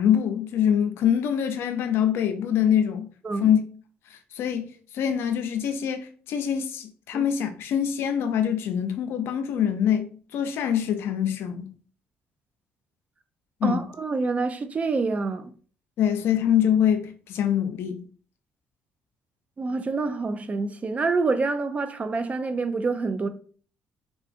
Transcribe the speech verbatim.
南部，就是可能都没有朝鲜半岛北部的那种风嗯景，所以所以呢，就是这些这些他们想升仙的话，就只能通过帮助人类做善事才能升。嗯，哦，原来是这样，对，所以他们就会比较努力。哇，真的好神奇。那如果这样的话，长白山那边不就很多